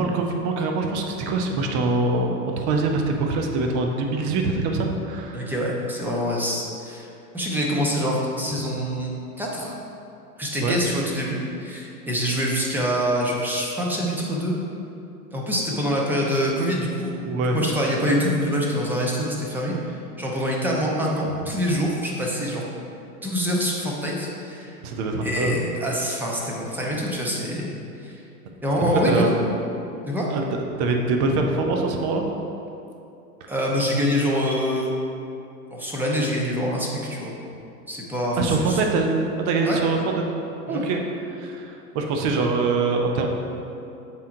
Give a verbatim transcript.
Le confinement, carrément, je pense que c'était quoi? Moi j'étais en, en troisième à cette époque-là, ça devait être en deux mille dix-huit, un truc comme ça. Ok, ouais, c'est vraiment. Ouais, c'est- Moi, je sais que j'avais commencé genre saison quatre, que j'étais Ouais. guest sur le tout début, et j'ai joué jusqu'à genre, fin de chapitre deux. Et en plus, c'était pendant la période de Covid, du coup. Ouais. Moi, je travaillais pas du tout, donc là, j'étais dans un resto, c'était fermé. Genre pendant littéralement un an, tous les jours, je passais genre douze heures sur Fortnite. Ça devait être un peu. Et ah, c'est- enfin, c'était mon prime et tout, tu vois. c'est... Et en, en En fait, vrai, euh, de quoi? ah, t'a- t'avais des bonnes performances à ce moment-là? Euh, moi, j'ai gagné genre. euh, genre, sur l'année, j'ai gagné genre un SMIC, tu vois. C'est pas. Ah, sur Fortnite, t'as ah, t'as gagné Ouais. sur Fortnite? Ok. Moi je pensais genre euh, en termes